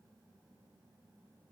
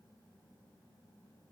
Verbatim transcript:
(no speech)